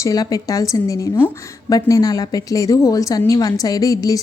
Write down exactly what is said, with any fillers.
ఇలా పెట్టాల్సింది నేను, బట్ నేను అలా పెట్టలేదు. హోల్స్ అన్నీ వన్ సైడ్ ఇడ్లీ